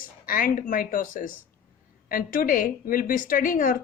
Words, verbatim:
and mitosis. And today we'll be studying our